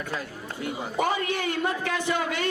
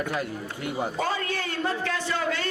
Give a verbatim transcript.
और ये हिम्मत कैसे हो गई?